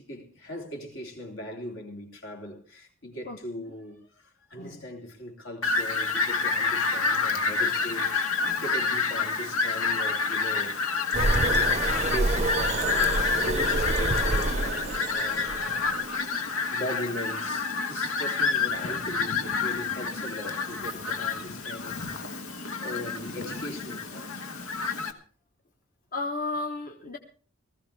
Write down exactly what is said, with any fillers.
it has educational value when we travel. We get Okay. to understand different cultures. We get to understand their heritage. Get a deeper understanding of you know their uh, religious heritage and monuments. This is personally what I believe. It really helps a lot to get a better understanding on the educational part. Um,